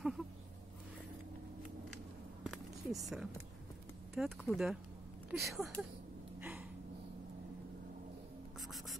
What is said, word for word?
Киса, ты откуда пришла? Кс-кс-кс.